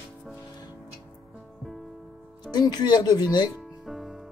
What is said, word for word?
Une cuillère de vinaigre.